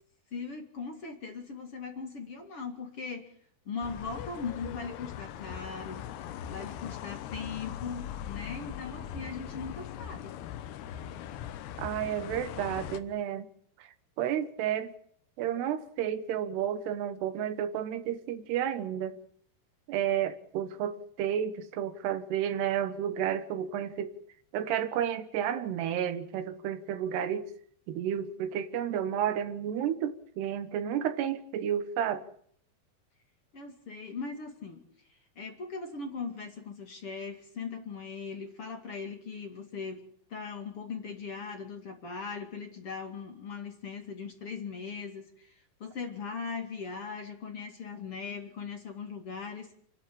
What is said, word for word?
Se, com certeza se você vai conseguir ou não, porque uma volta ao mundo vai lhe custar caro, vai lhe custar tempo, né? Então, assim, a gente nunca sabe. Ai, é verdade, né? Pois é, eu não sei se eu vou, se eu não vou, mas eu vou me decidir ainda. É, os roteiros que eu vou fazer, né? Os lugares que eu vou conhecer. Eu quero conhecer a neve, quero conhecer lugares frios, porque aqui onde eu moro é muito quente, nunca tem frio, sabe? Eu sei, mas assim, é, por que você não conversa com seu chefe, senta com ele, fala para ele que você está um pouco entediada do trabalho, para ele te dar um- uma licença de uns três meses. Você vai, viaja, conhece a neve, conhece alguns lugares.